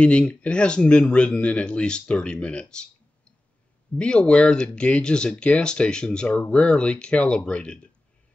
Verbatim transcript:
meaning it hasn't been ridden in at least thirty minutes. Be aware that gauges at gas stations are rarely calibrated.